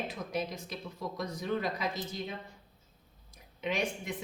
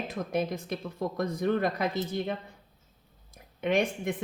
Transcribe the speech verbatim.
होते हैं तो इसके ऊपर फोकस ज़रूर रखा कीजिएगा। Rest this